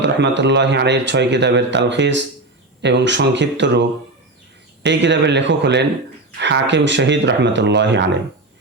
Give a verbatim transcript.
রহমতুল্লাহি আলাইহির ছয় কিতাবের তালখিস এবং সংক্ষিপ্ত রূপ। এই কিতাবের লেখক হলেন হাকিম শহীদ রহমতুল্লাহি আলাইহি।